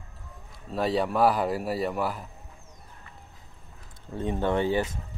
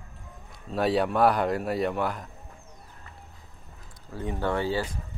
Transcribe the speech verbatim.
Una Yamaha, una Yamaha. Linda belleza.